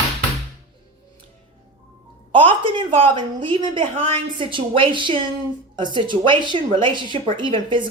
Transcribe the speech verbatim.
often involving leaving behind situations, a situation, relationship, or even physical